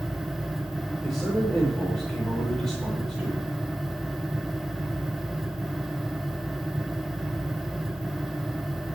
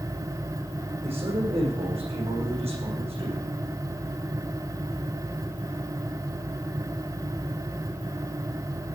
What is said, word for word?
A sudden impulse came over the despondent student.